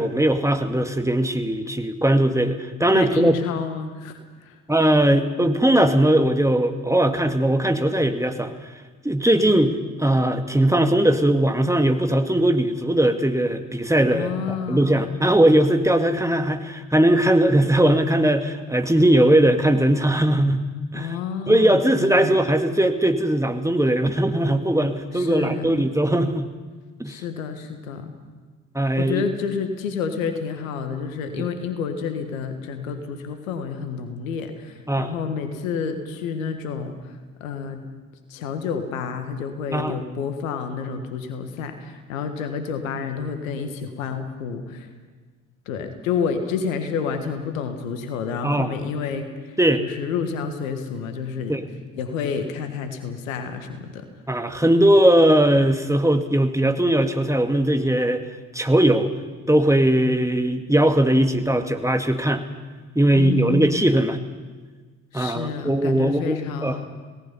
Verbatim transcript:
我没有花很多时间去去关注这个。当然，除了呃碰到什么我就偶尔看什么，我看球赛也比较少。最近啊、呃、挺放松的是，网上有不少中国女足的这个比赛的录像，然后我有时调出来看看，还还能看到在网上看得呃津津有味的看整场。所以要支持来说，还是最最支持咱们中国人，不管中国哪洲你洲。是的，是的。我觉得就是踢球确实挺好的，就是因为英国这里的整个足球氛围很浓烈，然后每次去那种呃小酒吧，它就会有播放那种足球赛，然后整个酒吧人都会跟一起欢呼。对，就我之前是完全不懂足球的，然后后面因为是入乡随俗嘛，就是也会看看球赛啊什么的。啊，很多时候有比较重要的球赛，我们这些球友都会吆喝着一起到酒吧去看，因为有那个气氛嘛。啊，我我我呃，